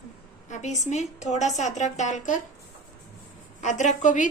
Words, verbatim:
अभी इसमें थोड़ा सा अदरक डालकर अदरक को भी